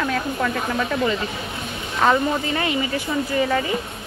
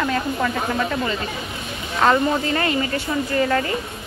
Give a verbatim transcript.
আমি এখন কন্ট্যাক্ট নাম্বারটা বলে দিচ্ছি। আল মদিনা ইমিটেশন জুয়েলারি,